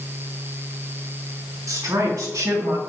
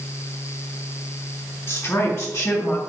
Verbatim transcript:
Striped chipmunk.